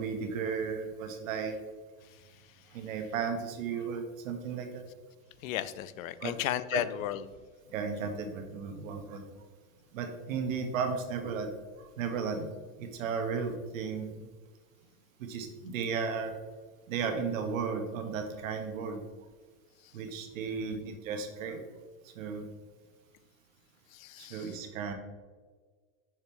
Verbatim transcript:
Maybe the girl was like in a fantasy world, something like that. Yes, that's correct. But Enchanted but World. yeah, Enchanted World, uh, one world. But in the Promised Neverland, Neverland, it's a real thing, which is they are they are in the world on that kind world, which they need to escape. So so it's kind.